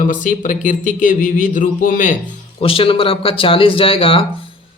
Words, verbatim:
Number C, प्रकृति के विविध रूपों में। क्वेश्चन नंबर आपका चालीस जाएगा।